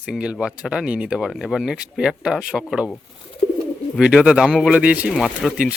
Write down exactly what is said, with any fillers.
Single বাচ্চাটা নিয়ে নিতে পারেন। এবার নেক্সট পেয়ারটা শখ করাবো, ভিডিওতে দামও বলে দিয়েছি মাত্র তিনশো